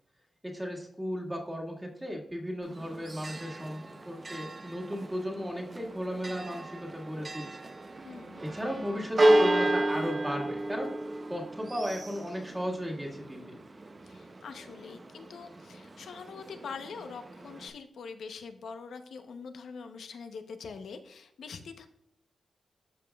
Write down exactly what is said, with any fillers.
এছাড়া স্কুল বা কর্মক্ষেত্রে বিভিন্ন ধর্মের মানুষের সম্পর্কে নতুন প্রজন্ম অনেকটাই খোলামেলা মানসিকতা গড়ে তুলছে। এছাড়াও ভবিষ্যতে এই প্রবণতা আরো বাড়বে। কারণ তথ্য পাওয়া এখন অনেক সহজ হয়ে গিয়েছে দিন, দিন। আসলেই কিন্তু সহানুভূতি বাড়লেও রক্ষণশীল পরিবেশে বড়রা কি অন্য ধর্মের অনুষ্ঠানে যেতে চাইলে বেশি দ্বিধা